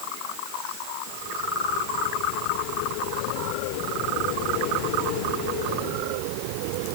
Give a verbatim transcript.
(no speech)